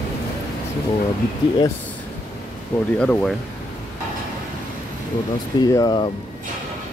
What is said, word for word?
So uh, B T S for the other way. So that's the uh,